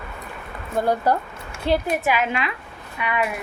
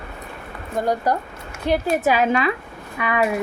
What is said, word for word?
বলো তো? খেতে চায় না আর